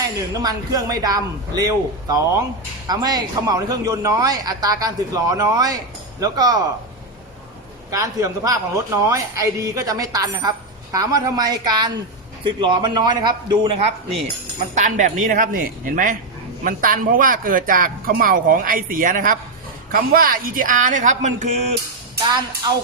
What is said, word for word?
หนึ่งน้ำมันเครื่องไม่ดำเร็วสองทำให้เขม่าในเครื่องยนต์น้อยอัตราการสึกหรอน้อยแล้วก็การเสื่อมสภาพของรถน้อยไอดีก็จะไม่ตันนะครับถามว่าทำไมการสึกหรอมันน้อยนะครับดูนะครับนี่มันตันแบบนี้นะครับนี่เห็นไหมมันตันเพราะว่าเกิดจากเขม่าของไอเสียนะครับคำว่า อี จี อาร์ เนี่ยครับมันคือการเอา